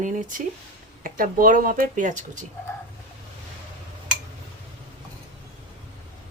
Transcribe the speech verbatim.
নিয়ে নিচ্ছি একটা বড় মাপের পেঁয়াজ কুচি,